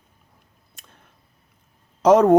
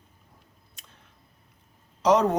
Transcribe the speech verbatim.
और वो